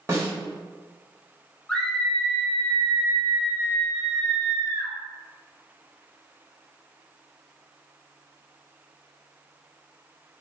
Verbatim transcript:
(no speech)